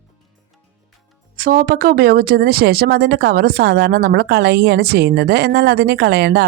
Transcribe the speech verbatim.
സോപ്പൊക്കെ ഉപയോഗിച്ചതിന് ശേഷം അതിൻ്റെ കവർ സാധാരണ നമ്മൾ കളയുകയാണ് ചെയ്യുന്നത്. എന്നാൽ അതിനെ കളയേണ്ട